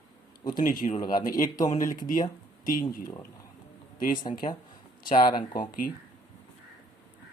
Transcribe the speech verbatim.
उतनी जीरो लगा दें। एक तो हमने लिख दिया, तीन जीरो और लगा दें। तो ये संख्या चार अंकों की